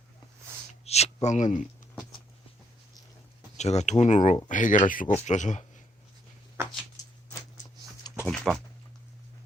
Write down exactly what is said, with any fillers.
식빵은 제가 돈으로 해결할 수가 없어서 건빵